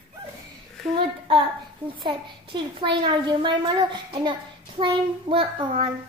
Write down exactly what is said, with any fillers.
He looked up and said, "To the plane, are you my mother?" And the plane went on.